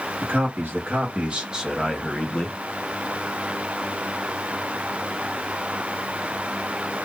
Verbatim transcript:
The copies, the copies, said I hurriedly.